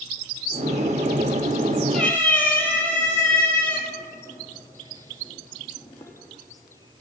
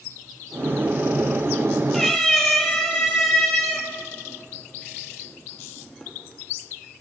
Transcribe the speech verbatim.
(no speech)